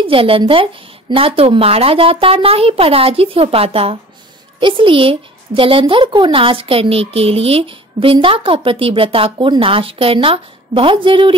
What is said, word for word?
जलंधर ना तो मारा जाता ना ही पराजित हो पाता। इसलिए जलंधर को नाश करने के लिए वृंदा का पतिव्रता को नाश करना बहुत जरूरी